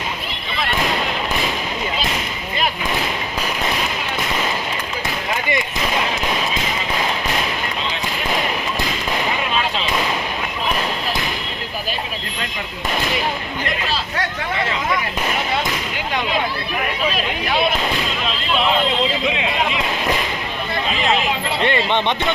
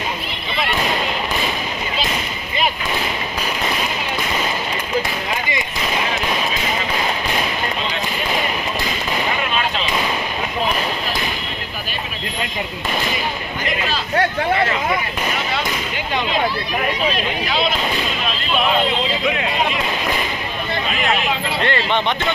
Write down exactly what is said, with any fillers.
మధ్యలో